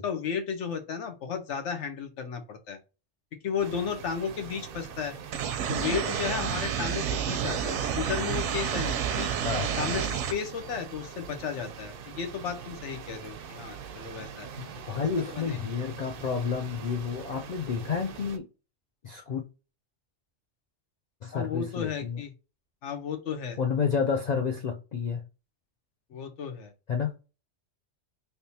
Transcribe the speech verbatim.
उसका वेट जो होता है ना बहुत ज्यादा हैंडल करना पड़ता है, क्योंकि वो दोनों टांगों के बीच फंसता है, तो वेट जो है हमारे टांगों के बीच आता है। स्कूटर में वो केस है, सामने स्पेस होता है तो उससे बचा जाता है। ये तो बात तुम सही कह रहे हो। हाँ चलो वैसा है भाई, इसमें गियर का प्रॉब्लम ये वो आपने देखा है कि स्कूट हाँ वो सर्विस तो है लेती है, कि हाँ वो तो है, उनमें ज्यादा सर्विस लगती है वो तो है। है ना?